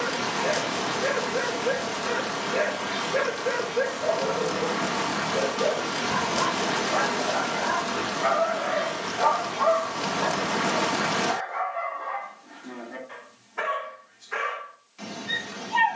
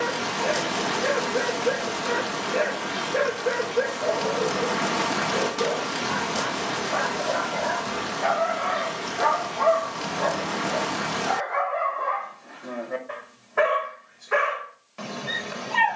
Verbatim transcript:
(no speech)